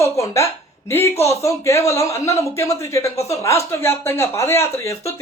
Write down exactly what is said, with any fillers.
నీ కోసం కేవలం అన్నను ముఖ్యమంత్రి చేయడం కోసం రాష్ట్ర వ్యాప్తంగా పాదయాత్ర చేస్తూ